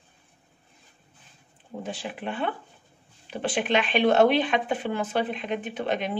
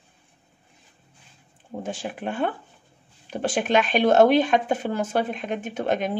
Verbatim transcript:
وده شكلها، بتبقى شكلها حلو قوي، حتى في المصايف الحاجات دي بتبقى جميلة.